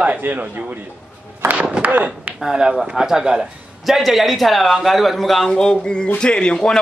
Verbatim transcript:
Teno Juli. Eh, alaba atagala. Jajja yali talaba ngali watu mugango nguteri nkona